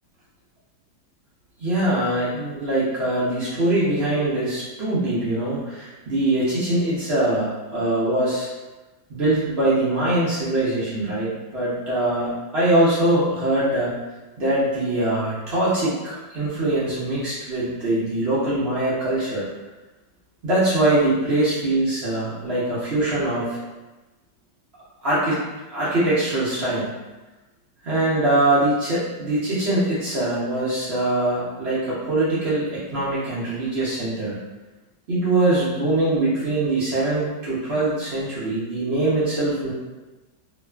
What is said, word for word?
Yeah, like uh, the story behind is too deep, you know. The Chichen Itza uh, was built by the Mayan civilization, right? But uh, I also heard uh, that the uh, Toltec influence mixed with the, the local Maya culture. That's why the place feels uh, like a fusion of archi- architectural style. And uh, the Ch- the Chichen Itza was uh, like a political, economic, and religious center. It was booming between the seventh to twelfth century. The name itself